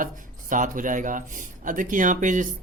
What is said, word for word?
सात हो जाएगा। अब देखिए यहाँ पे